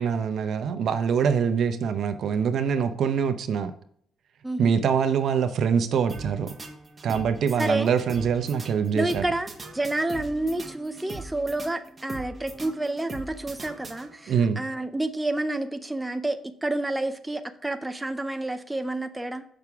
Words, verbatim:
ఉన్నారన్నా గదా! వాళ్ళు గూడా హెల్ప్ జేసినారు నాకు. ఎందుకంటే నేనొక్కడినే వచ్చిన. హుహు. మిగతా వాళ్ళు వాళ్ళ ఫ్రెండ్స్‌తో వచ్చారు. కాబట్టి సరే. వాళ్ళందరూ ఫ్రెండ్స్ కలిసి నాకు హెల్ప్ జేశారు. నువ్విక్కడ జనాలన్నీ చూసి సోలోగా ఆహ్, ట్రెక్కింగ్‌కి వెళ్ళి అదంతా చూసావు కదా! హ్మ్. ఆహ్, నీకేమన్నా అనిపిచ్చిందా? అంటే ఇక్కడున్న లైఫ్‌కి, అక్కడ ప్రశాంతమైన లైఫ్‌కి ఏమన్నా తేడా?